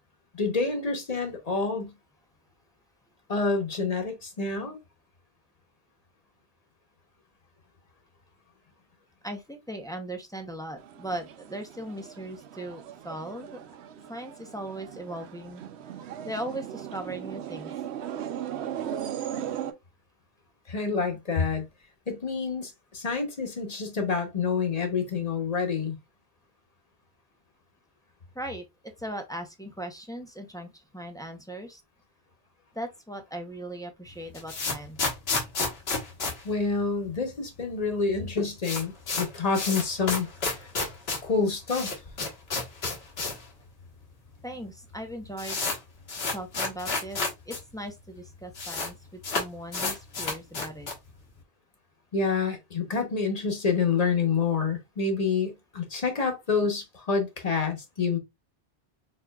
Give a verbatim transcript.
Do they understand all of genetics now? I think they understand a lot, but there's still mysteries to solve. Science is always evolving. They're always discovering new things. I like that. It means science isn't just about knowing everything already. Right. It's about asking questions and trying to find answers. That's what I really appreciate about science. Well, this has been really interesting. We're talking some cool stuff. Thanks. I've enjoyed talking about this. It's nice to discuss science with someone who's curious about it. Yeah, you got me interested in learning more. Maybe I'll check out those podcasts you